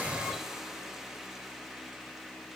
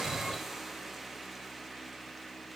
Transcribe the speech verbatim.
(no speech)